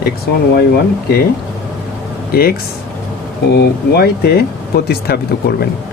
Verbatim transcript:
X one Y ওয়ানকে x ও ওয়াইতে প্রতিস্থাপিত করবেন।